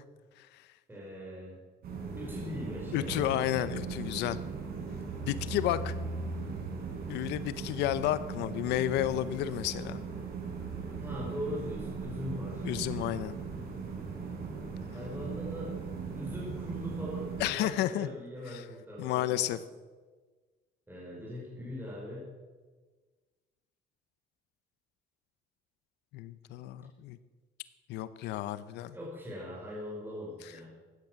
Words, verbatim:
Ütü, aynen, ütü güzel. Bitki bak. Öyle bitki geldi aklıma. Bir meyve olabilir mesela. Ha doğru diyorsun. Üzüm var. Üzüm aynen. Hayvanlarda üzüm kurdu falan yiyemez muhtemelen. Maalesef. Ee, dedik büyü de abi. Üta, üt- Yok ya harbiden. Yok ya hayvan bulamadık ya.